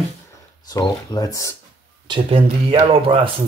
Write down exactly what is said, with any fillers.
So let's chip in the yellow brass.